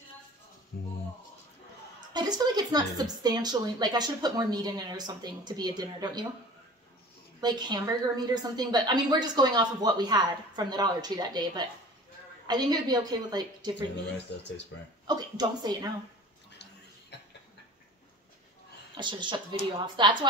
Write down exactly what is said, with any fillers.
Mm. I just feel like it's not Maybe. substantially, like I should have put more meat in it or something to be a dinner, don't you? Like hamburger meat or something. But I mean, we're just going off of what we had from the Dollar Tree that day. But I think it would be okay with like different yeah, the meat. The rest does taste burnt. Okay, don't say it now. I should have shut the video off. That's why.